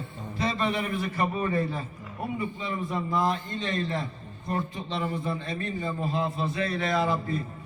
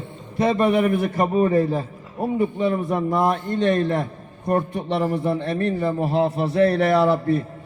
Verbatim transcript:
Tevbelerimizi kabul eyle. Umduklarımıza nail eyle. Korktuklarımızdan emin ve muhafaza eyle ya Rabbi.